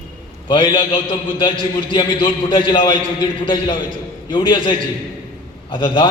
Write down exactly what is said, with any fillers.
पहिला गौतम बुद्धाची मूर्ती आम्ही दोन फुटाची लावायचो, दीड फुटाची लावायचो, एवढी असायची. आता दहा